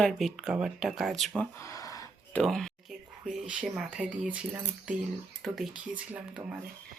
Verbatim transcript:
আর bed কভারটা কাচবো। তো ঘুরে এসে মাথায় দিয়েছিলাম তেল, তো দেখিয়েছিলাম তোমাদের।